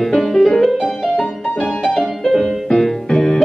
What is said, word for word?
(no speech)